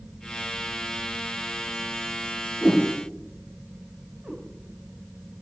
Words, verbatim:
(no speech)